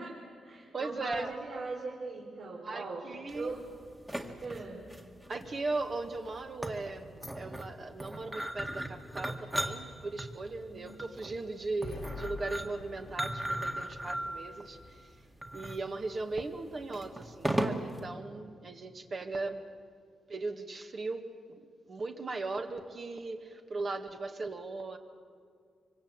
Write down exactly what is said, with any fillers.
Pois Vamos é. falar de viagem aí, então. Ó, Aqui, eu. ah, aqui eu- onde eu moro é, é uma, não moro muito perto da capital também, por escolha. Né? Eu estou fugindo de, de lugares movimentados, porque tem uns quatro meses. E é uma região bem montanhosa, assim, sabe? Então a gente pega período de frio muito maior do que pro lado de Barcelona.